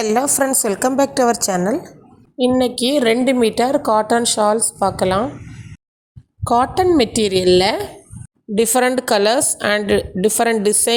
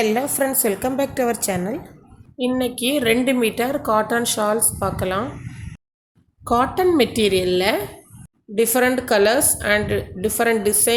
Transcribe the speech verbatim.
Hello friends, welcome back to our channel. இன்னைக்கு ரெண்டு metre cotton shawls பார்க்கலாம். Cotton மெட்டீரியல்ல different colors and different design